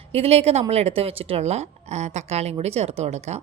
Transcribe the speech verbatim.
ഇതിലേക്ക് നമ്മൾ എടുത്ത് വെച്ചിട്ടുള്ള തക്കാളിയും കൂടി ചേർത്ത് കൊടുക്കാം.